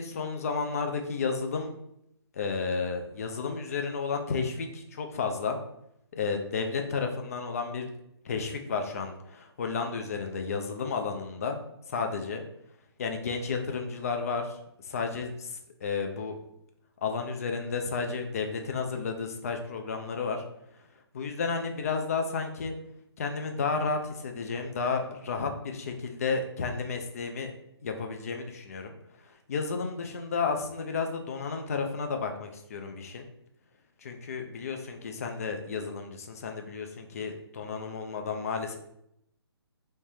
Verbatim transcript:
son zamanlardaki yazılım e, yazılım üzerine olan teşvik çok fazla. E, devlet tarafından olan bir teşvik var şu an Hollanda üzerinde yazılım alanında sadece. Yani genç yatırımcılar var. Sadece e, bu alan üzerinde sadece devletin hazırladığı staj programları var. Bu yüzden hani biraz daha sanki kendimi daha rahat hissedeceğim, daha rahat bir şekilde kendi mesleğimi yapabileceğimi düşünüyorum. Yazılım dışında aslında biraz da donanım tarafına da bakmak istiyorum işin. Çünkü biliyorsun ki sen de yazılımcısın, sen de biliyorsun ki donanım olmadan maalesef